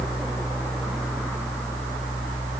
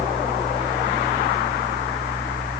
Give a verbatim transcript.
(no speech)